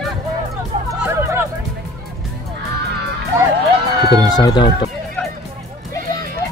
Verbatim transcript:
Keep it inside out.